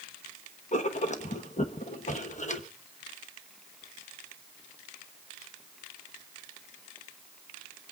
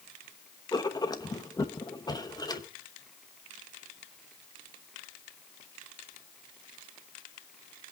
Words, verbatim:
(no speech)